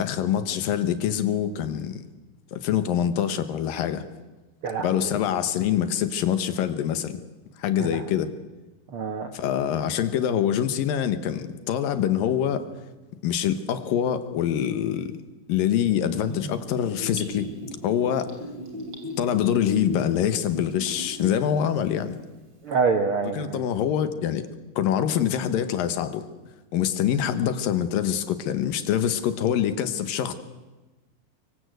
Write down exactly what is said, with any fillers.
اخر ماتش فردي كسبه كان في ألفين وتمنتاشر ولا حاجه. يا بقاله لهوي. سبع سنين ما كسبش ماتش فردي مثلا، حاجه يا زي لهوي. كده. آه. فعشان كده هو جون سينا يعني كان طالع بان هو مش الاقوى واللي ليه ادفانتج اكتر فيزيكلي، هو طالع بدور الهيل بقى اللي هيكسب بالغش زي ما هو عمل يعني. ايوه فكرة ايوه طبعا هو يعني كان معروف ان في حد هيطلع يساعده، ومستنيين حد اكتر من ترافيس سكوت، لان مش ترافيس سكوت هو اللي يكسب شخص